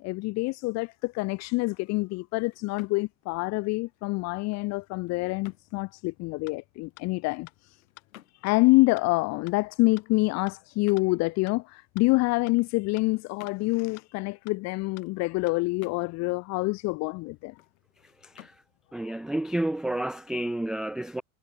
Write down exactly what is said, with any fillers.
every day, so that the connection is getting deeper. It's not going far away from my end or from their end. It's not slipping away at any time. And uh, that's make me ask you that, you know, do you have any siblings, or do you connect with them regularly, or uh, how is your bond with them? Uh, yeah, thank you for asking uh, this one.